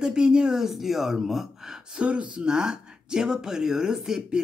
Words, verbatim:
da beni özlüyor mu sorusuna cevap arıyoruz hep birlikte.